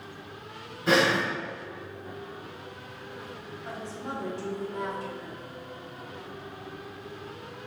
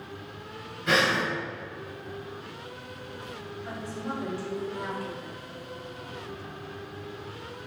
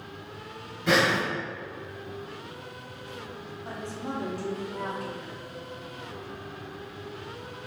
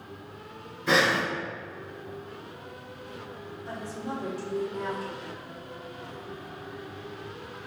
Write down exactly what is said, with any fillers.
But his mother drew him after him.